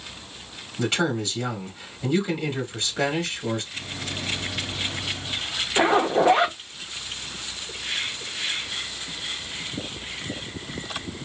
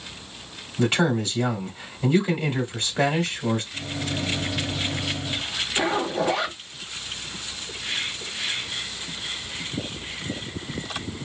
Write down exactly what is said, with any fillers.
The term is young, and you can enter for Spanish or...